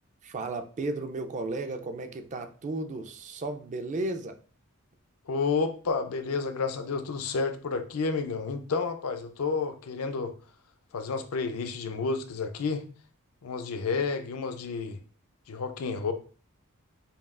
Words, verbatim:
Fala Pedro, meu colega, como é que tá tudo? Só beleza? Opa, beleza, graças a Deus, tudo certo por aqui, amigão. Então, rapaz, eu tô querendo fazer umas playlists de músicas aqui, umas de reggae, umas de, de rock and roll.